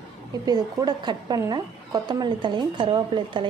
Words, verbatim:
இப்போ இது கூட கட் பண்ண கொத்தமல்லி தலையும் கருவேப்பிலை தலையும்